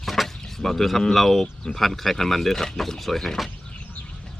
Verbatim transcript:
บ่าวเตอร์ครับเราพันไข่พันมันเด้อครับเดี๋ยวผมซอยให้